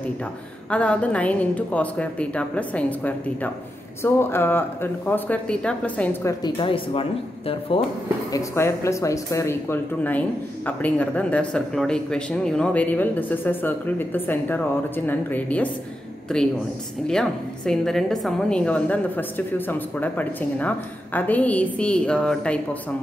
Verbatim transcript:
theta. அதாவது nine into cos square theta plus sin square theta. So uh, cos square theta plus sin square theta is one. Therefore x square plus y square equal to nine. அப்படிங்கிறது அந்த circular equation. You know very well this is a circle with the center, origin and radius three units. இல்லையா? So இந்த ரெண்டு சம்மும் நீங்கள் வந்து அந்த first few sums கூட படிச்சிங்கன்னா அதே easy uh, type of sum